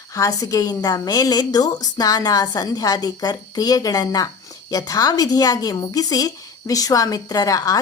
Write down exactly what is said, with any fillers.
ಹಾಸಿಗೆಯಿಂದ ಮೇಲೆದ್ದು ಸ್ನಾನ ಸಂಧ್ಯಾದಿ ಕ್ರಿಯೆಗಳನ್ನು ಯಥಾವಿಧಿಯಾಗಿ ಮುಗಿಸಿ ವಿಶ್ವಾಮಿತ್ರರ